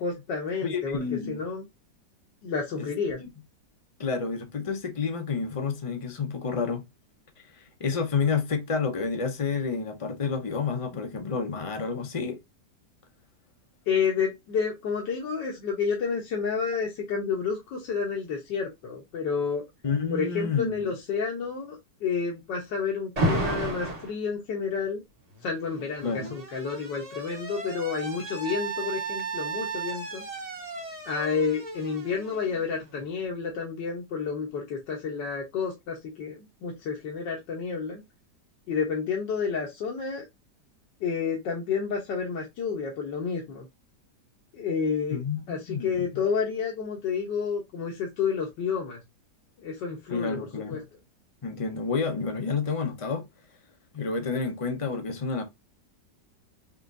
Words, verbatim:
Justamente, Oye, porque si y, no, la sufriría. este, claro, y respecto a este clima que me informas también que es un poco raro, eso también afecta a lo que vendría a ser en la parte de los biomas, ¿no? Por ejemplo, el mar o algo así. Eh, de, de- como te digo, es lo que yo te mencionaba, ese cambio brusco se da en el desierto, pero por ejemplo en el Mm, océano eh, vas a ver un clima más frío en general, salvo en verano que hace un claro. calor igual tremendo, pero hay mucho viento, por ejemplo, mucho viento. Ah, eh, en invierno vaya a haber harta niebla también, por lo, porque estás en la costa, así que mucho se genera harta niebla. Y dependiendo de la zona, eh, también vas a ver más lluvia, por lo mismo. Eh, así que Mm, todo varía, como te digo, como dices tú, de los biomas. Eso influye, claro, por claro. supuesto. Entiendo. Voy a, bueno, ya lo tengo anotado y lo voy a tener en cuenta porque es una de las